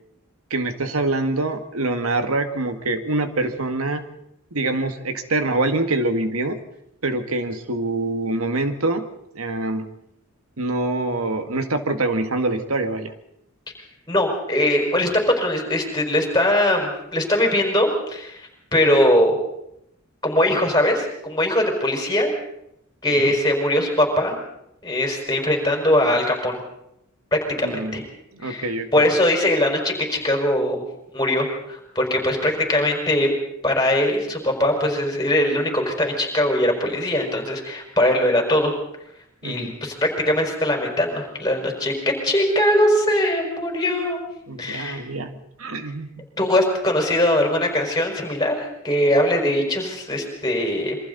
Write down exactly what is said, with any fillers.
que me estás hablando lo narra como que una persona, digamos, externa o alguien que lo vivió, pero que en su momento eh, no, no está protagonizando la historia, vaya. No, eh, pues le está patroniz- este, le está, le está viviendo, pero como hijo, ¿sabes? Como hijo de policía que se murió su papá, este, enfrentando al Capón, Mm, prácticamente. ok, ok. Por eso dice la noche que Chicago murió, porque pues prácticamente para él, su papá, pues es- era el único que estaba en Chicago y era policía, entonces para él lo era todo. Y Ujú. pues prácticamente se está lamentando. La noche que Chicago se murió. Ya, ya. ¿Tú has conocido alguna canción similar que hable de hechos, este,